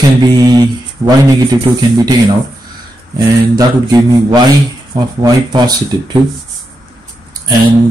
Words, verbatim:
can be y negative two can be taken out, and that would give me y of y positive two, and